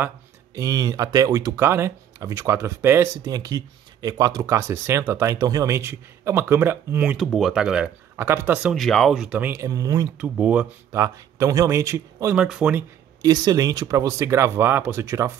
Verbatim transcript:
em até oito K, né? A vinte e quatro F P S, tem aqui é, quatro K sessenta, tá? Então realmente é uma câmera muito boa, tá, galera? A captação de áudio também é muito boa, tá? Então realmente é um smartphone excelente para você gravar, para você tirar